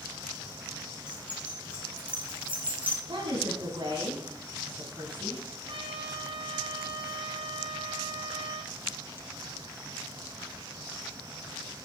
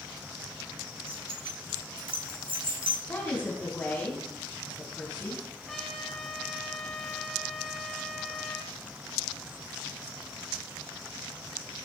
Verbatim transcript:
That isn't the way, said Percy.